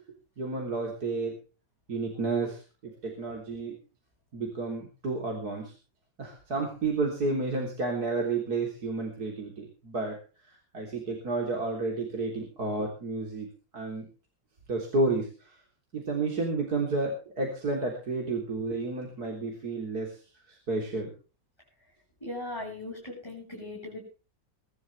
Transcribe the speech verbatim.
Human lost their uniqueness if technology become too advanced. Some people say machines can never replace human creativity, but I see technology already creating art, music, and the stories. If the machine becomes uh, excellent at creative too, the humans might be feel less special. Yeah, I used to think creativity